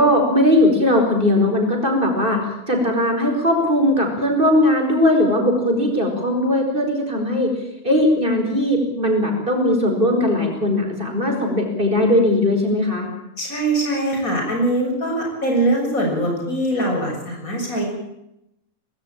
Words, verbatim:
ก็ไม่ได้อยู่ที่เราคนเดียวเนาะมันก็ต้องแบบว่าจัดตารางให้ครอบคลุมกับเพื่อนร่วมงานด้วยหรือว่าบุคคลที่เกี่ยวข้องด้วยเพื่อที่จะทำให้เอ๊ยงานที่มันแบบต้องมีส่วนร่วมกันหลายคนน่ะสามารถสำเร็จไปได้ด้วยดีด้วยใช่ไหมคะใช่ใช่ค่ะอันนี้ก็เป็นเรื่องส่วนรวมที่เราอะสามารถใช้